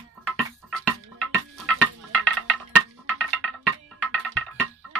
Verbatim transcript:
(no speech)